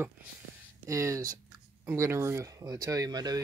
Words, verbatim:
is I'm gonna uh, tell you my W.